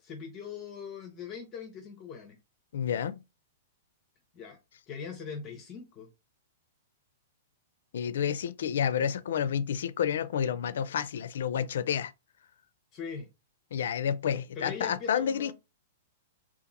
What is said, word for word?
se pitió de veinte a veinticinco weones. Ya. Ya, querían setenta y cinco. Y tú decís que ya, pero esos como los veinticinco coreanos como que los mató fácil, así los guachotea. Sí. Ya, y después, ¿hasta, hasta dónde crees?